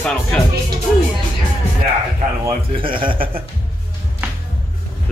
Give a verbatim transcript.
Final cut. Yeah, I kind of want to.